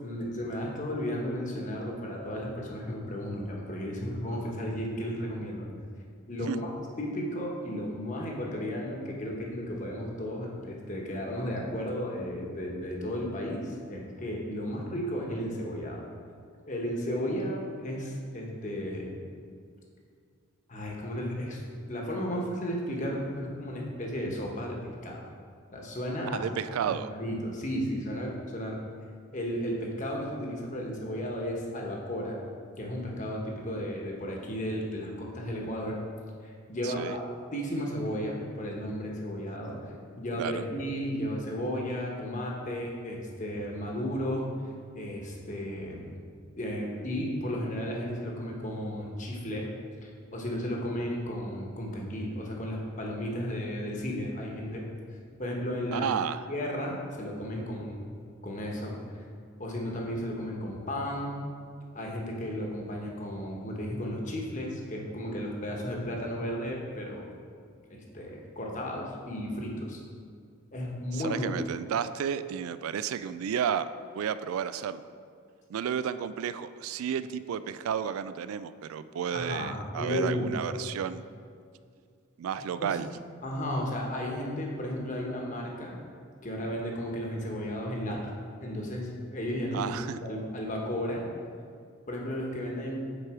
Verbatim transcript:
Mm, Se me ha estado olvidando mencionarlo para todas las personas que me preguntan, porque yo siempre me pongo a pensar, ¿y qué les recomiendo? Lo más típico y lo más ecuatoriano, que creo que es lo que podemos todos este, quedarnos de acuerdo de, de- de todo el país, es que lo más rico es el encebollado. El encebollado es, este, ay, ¿cómo le- es- la forma más fácil de explicarlo es como una especie de sopa de pescado. O sea, suena Ah, de pescado. rarito, sí, sí, suena, suena. El, el pescado que se utiliza para el encebollado es albacora, que es un pescado típico de, de por aquí del- de las costas del Ecuador. Lleva Sí, hartísima cebolla, por el nombre encebollado. Lleva claro. perejil, lleva cebolla, tomate, este, maduro, este, eh, y por lo general la gente se lo come con chifle, o si no se lo comen con, con canguil, o sea, con las palomitas de- del cine. Hay gente, por ejemplo, en la, en la Ah, sierra se lo comen con, con eso, o si no también se lo comen con pan. Hay gente que lo acompaña con, como te dije, con los chifles, que es como que los pedazos de plátano verde, pero este, cortados y fritos. Es muy, sabes que muy me rico. tentaste y me parece que un día voy a probar a hacerlo. No lo veo tan complejo. Sí el tipo de pescado que acá no tenemos, pero puede Ajá, haber alguna eso. versión más O local. sea, ajá, o sea, hay gente, por ejemplo, hay una marca que ahora vende como que los encebollados en lata. Entonces, ellos ya no Ah, utilizan al- albacora. Por ejemplo, los que venden